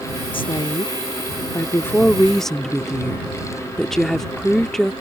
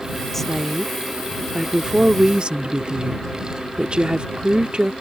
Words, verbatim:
Slave, I have before reasoned with you, but you have proved your